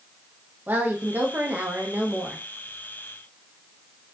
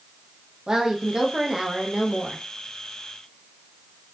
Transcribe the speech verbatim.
Well, you can go for an hour and no more.